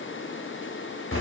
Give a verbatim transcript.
(no speech)